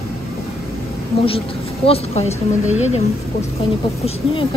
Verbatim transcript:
Может, в Костко, если мы доедем, в Костко они повкуснее.